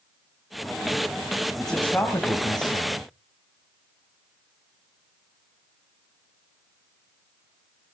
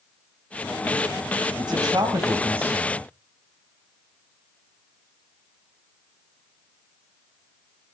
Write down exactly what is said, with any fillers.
It's a competition sport.